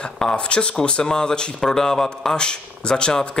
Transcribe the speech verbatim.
a v Česku se má začít prodávat až začátkem